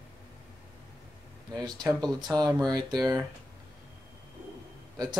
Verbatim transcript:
There's Temple of Time right there. That